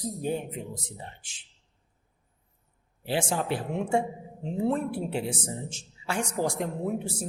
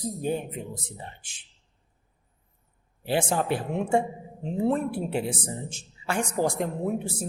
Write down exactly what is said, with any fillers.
que é velocidade? Essa é uma pergunta muito interessante. A resposta é muito simples.